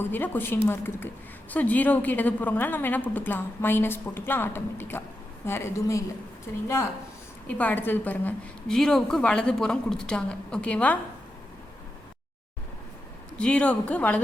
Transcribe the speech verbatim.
பகுதியில் question mark இருக்குது. So ஜீரோவுக்கு இடது புறங்களாம் நம்ம என்ன போட்டுக்கலாம், மைனஸ் போட்டுக்கலாம் ஆட்டோமேட்டிக்காக, வேறு எதுவுமே இல்லை. சரிங்களா? இப்போ அடுத்தது பாருங்கள், ஜீரோவுக்கு வலது புறம் கொடுத்துட்டாங்க. ஓகேவா? ஜீரோவுக்கு வலது